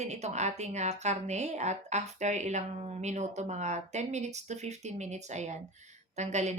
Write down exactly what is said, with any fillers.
itong ating uh, karne at after ilang minuto, mga ten minutes to fifteen minutes, ayan, tanggalin